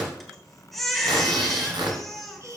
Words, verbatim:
(no speech)